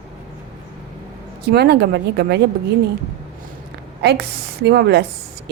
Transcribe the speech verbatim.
Gimana gambarnya? Gambarnya begini. X lima belas.